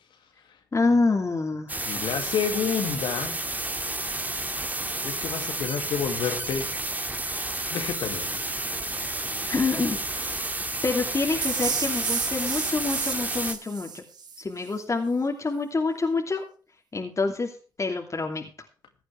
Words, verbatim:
Ah, Y la segunda es que vas a tener que volverte vegetariano. pero tiene que ser que me guste mucho, mucho, mucho, mucho, mucho. Si me gusta mucho, mucho, mucho, mucho, entonces te lo prometo.